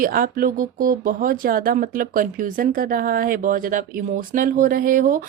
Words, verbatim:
आप लोगों को बहुत ज़्यादा मतलब कन्फ्यूज़न कर रहा है, बहुत ज़्यादा इमोशनल हो रहे हो,